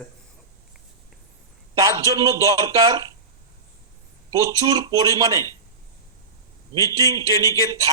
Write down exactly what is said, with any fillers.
তার জন্য দরকার প্রচুর পরিমাণে মিটিং ট্রেনিংয়ে